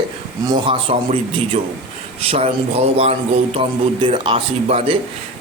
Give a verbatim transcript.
মহাসমৃদ্ধি যোগ। স্বয়ং ভগবান গৌতম বুদ্ধের আশীর্বাদে